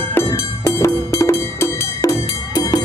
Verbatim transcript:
(no speech)